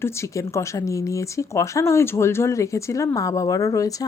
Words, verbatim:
একটু চিকেন কষা নিয়ে নিয়েছি, কষা নয় ঝোল ঝোল রেখেছিলাম, মা বাবারও রয়েছে